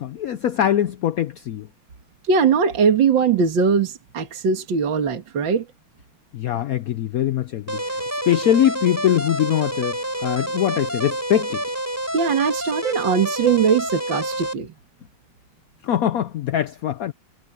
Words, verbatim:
Sorry, it's a silence protects you. Yeah, not everyone deserves access to your life, right? Yeah, agree, very much agree. Especially people who do not, uh, uh, what I say, respect it. Yeah, and I've started answering very sarcastically. That's fun.